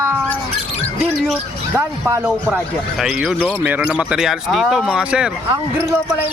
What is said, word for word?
Uh, dilute gun follow project. Ayun no, meron na materials dito um, mga sir. Ang grillo pala